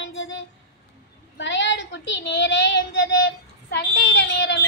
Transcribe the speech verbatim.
விளையாடு குட்டி நேரே என்றது. சண்டையிட நேரம்